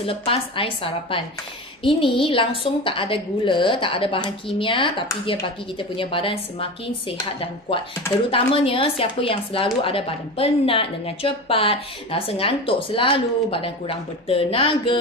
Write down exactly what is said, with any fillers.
Selepas I sarapan. Ini langsung tak ada gula, tak ada bahan kimia, tapi dia bagi kita punya badan semakin sihat dan kuat. Terutamanya siapa yang selalu ada badan penat dengan cepat, rasa ngantuk selalu, badan kurang bertenaga.